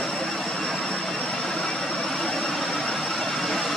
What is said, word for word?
(no speech)